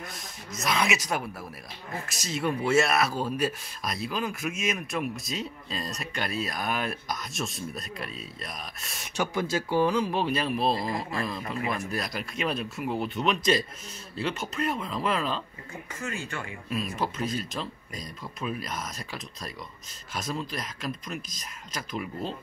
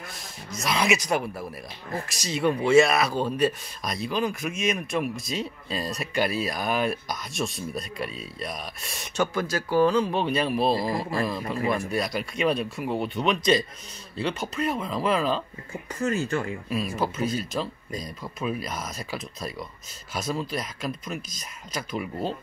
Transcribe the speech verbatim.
이상하게 쳐다본다고 내가. 혹시 이거 뭐야 하고. 근데 아 이거는 그러기에는 좀 그지? 예, 색깔이 아 아주 좋습니다. 색깔이. 야, 첫 번째 거는 뭐 그냥 뭐 어, 평범한데 약간 크기만 좀 큰 거고, 두 번째 이거 퍼플이라고 하나 뭐라나? 퍼플이죠 이거. 응, 퍼플이지 일종. 네, 퍼플. 야, 색깔 좋다 이거. 가슴은 또 약간 푸른빛이 살짝 돌고.